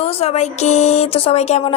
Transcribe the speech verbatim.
সবাইকে তো সবাই কেমন